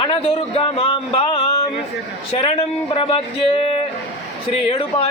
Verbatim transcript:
అనదుర్గమాంబాం శరణం ప్రపద్యే శ్రీ ఏడుపాయ